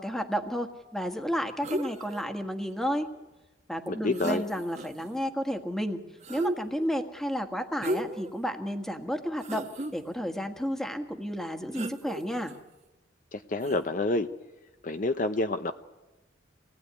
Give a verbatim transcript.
cái hoạt động thôi và giữ lại các cái ngày còn lại để mà nghỉ ngơi. Và cũng Mình biết đừng rồi. quên rằng là phải lắng nghe cơ thể của mình. Nếu mà cảm thấy mệt hay là quá tải á, thì cũng bạn nên giảm bớt cái hoạt động để có thời gian thư giãn cũng như là giữ gìn sức khỏe nha. Chắc chắn rồi bạn ơi. Vậy nếu tham gia hoạt động